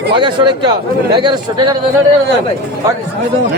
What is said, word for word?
বাজার সরেকা এগারোশো টাকা